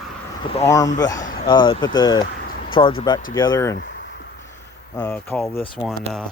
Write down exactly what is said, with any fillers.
put the arm, uh, put the charger back together, and uh, call this one uh,